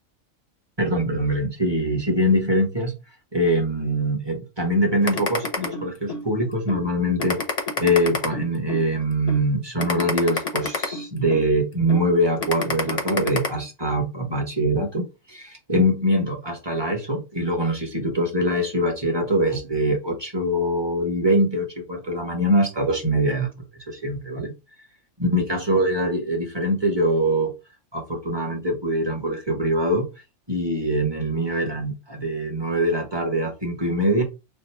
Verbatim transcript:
Perdón, perdón, Belén. Sí, sí tienen diferencias. Eh, eh, también depende un poco, en los colegios públicos normalmente eh, en, em, son horarios pues, de nueve a cuatro de la tarde hasta bachillerato. Eh, miento, hasta la ESO, y luego en los institutos de la ESO y bachillerato desde ocho y veinte, ocho y cuarto de la mañana hasta dos y media de la tarde, eso siempre, ¿vale? En mi caso era di- diferente, yo afortunadamente pude ir a un colegio privado y en el mío eran de nueve de la tarde a cinco y media